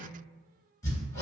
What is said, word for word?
(no speech)